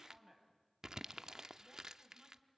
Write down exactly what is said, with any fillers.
honor. Let as much